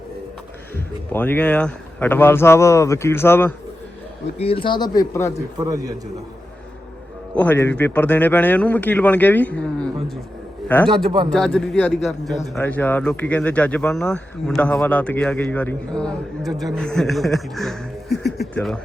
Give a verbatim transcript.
ਪਹੁੰਚ ਗਏ ਆ ਅਟਵਾਲ ਸਾਹਿਬ। ਵਕੀਲ ਸਾਹਿਬ ਵਕੀਲ ਸਾਹਿਬ ਦਾ ਪੇਪਰ ਅੱਜ ਪੇਪਰ ਆ ਜੀ ਅੱਜ ਦਾ। ਉਹ ਹਜੇ ਵੀ ਪੇਪਰ ਦੇਣੇ ਪੈਣੇ ਉਹਨੂੰ ਵਕੀਲ ਬਣ ਕੇ ਵੀ। ਹਾਂਜੀ ਹੈ ਜੱਜ ਬਣ ਜੱਜ ਦੀ ਤਿਆਰੀ ਕਰਨੀ। ਅੱਛਾ ਲੋਕੀ ਕਹਿੰਦੇ ਜੱਜ ਬਣਨਾ, ਮੁੰਡਾ ਹਵਾ ਲਾਤ ਗਿਆ ਕਈ ਵਾਰੀ। ਜੱਜਾਂ ਨੂੰ ਚਲੋ